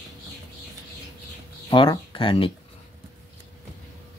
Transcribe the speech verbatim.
organik.